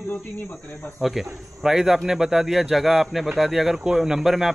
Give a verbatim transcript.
दो तीन ही बकरे बस। ओके, प्राइस आपने बता दिया, जगह आपने बता दिया। अगर कोई नंबर में आप